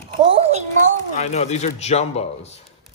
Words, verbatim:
Holy moly. I know, these are jumbos.